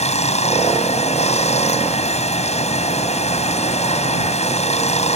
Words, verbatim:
(no speech)